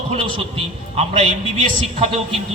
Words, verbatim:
হলেও সত্যি আমরা এমবিবিএস শিক্ষাতেও কিন্তু